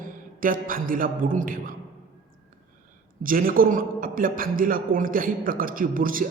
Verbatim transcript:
त्यात फांदीला बुडून ठेवा, जेणेकरून आपल्या फांदीला कोणत्याही प्रकारची बुरशी